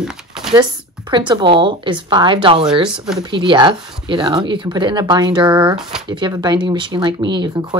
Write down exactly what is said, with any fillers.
this printable is five dollars for the P D F. You know, you can put it in a binder. If you have a binding machine like me, you can coil